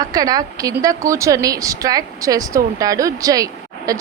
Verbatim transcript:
అక్కడ కింద కూర్చొని స్ట్రైక్ చేస్తూ ఉంటాడు జై.